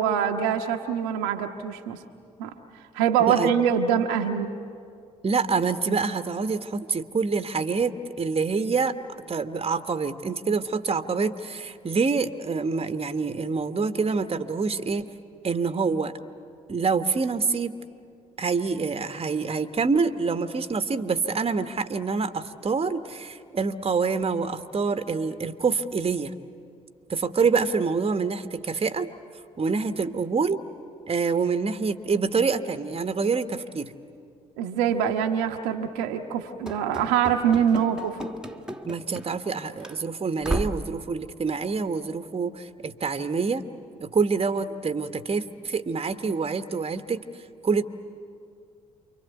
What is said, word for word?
جه شافني وانا ما عجبتوش مثلا، هيبقى لا وضعي ايه قدام اهلي؟ لا ما انت بقى هتقعدي تحطي كل الحاجات اللي هي ت- عقبات، انت كده بتحطي عقبات. ليه؟ آه، ما- يعني الموضوع كده ما تاخدهوش ايه، ان هو لو في نصيب هي هي هيكمل، لو ما فيش نصيب بس انا من حقي ان انا اختار القوامة واختار ال- الكفء ليا. تفكري بقى في الموضوع من ناحية الكفاءة ومن ناحية القبول، آه، ومن ناحية ايه بطريقة تانية، يعني غيري تفكيرك. ازاي بقى يعني اختار بك كفء ده؟ هعرف منين ان هو كفء؟ ما انت هتعرفي أح- ظروفه المالية وظروفه الاجتماعية وظروفه التعليمية، كل دوت متكافئ معاكي وعيلته وعيلتك، كل